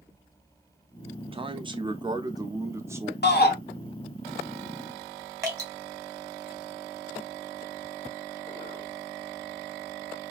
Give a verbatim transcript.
At times he regarded the wounded soldier.